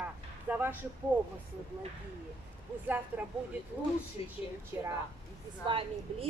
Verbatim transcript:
за ваши помыслы благие. Пусть завтра будет лучше, чем вчера. И с вами близко.